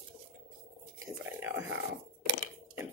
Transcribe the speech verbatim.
because I know how